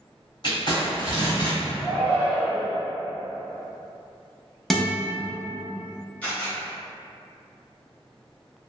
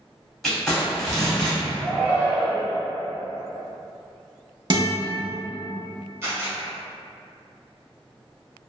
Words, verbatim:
(no speech)